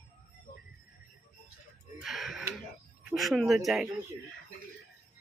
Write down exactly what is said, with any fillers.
খুব সুন্দর জায়গা।